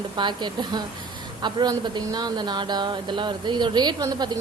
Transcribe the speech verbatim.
ரெண்டு பாக்கெட். அப்புறம் வந்து பார்த்திங்கன்னா அந்த நாடா இதெல்லாம் வருது. இதோட ரேட் வந்து பார்த்திங்கன்னா